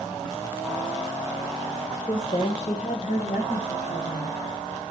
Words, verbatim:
Since then, she has heard nothing from him.